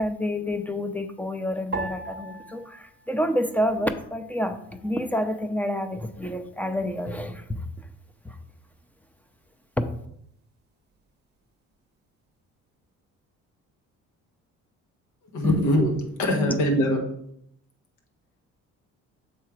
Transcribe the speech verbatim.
that they, they do, they go here and there at our home. So they don't disturb us, but yeah, these are the things that I have experienced as a real life. well, uh,